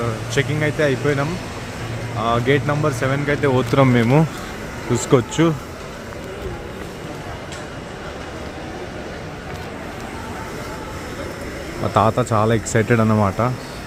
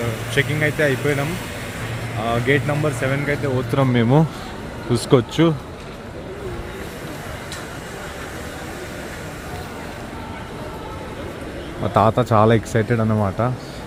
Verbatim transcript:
Checking అయితే అయిపోయినాం. Gate number సెవెన్కి అయితే పోతున్నాం మేము, చూసుకోవచ్చు. మా తాత చాలా ఎక్సైటెడ్ అన్నమాట.